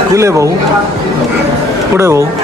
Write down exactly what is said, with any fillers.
कुले भाऊ पुढे भाऊ